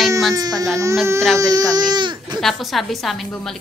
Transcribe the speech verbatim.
nine months pala nung nag-travel kami. Tapos sabi sa amin bumalik